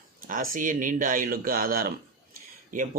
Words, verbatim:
ஆசையே நீண்ட ஆயுளுக்கு ஆதாரம். எப்போ